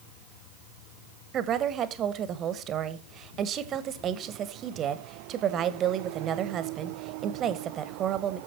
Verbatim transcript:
Her brother had told her the whole story, and she felt as anxious as he did to provide Lily with another husband in place of that horrible